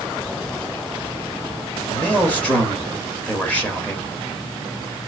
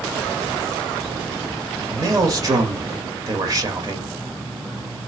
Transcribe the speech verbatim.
"Maelstrom!" they were shouting.